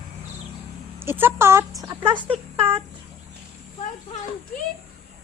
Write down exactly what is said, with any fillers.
It's a pot, a plastic pot. For thank you.